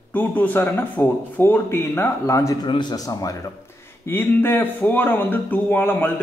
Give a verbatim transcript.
Two two சார்னா four four டீனா லாஞ்சிடியூடல் ஸ்ட்ரெஸ்ஸாக மாறிடும். இந்த ஃபோரை வந்து டூவால் மல்டி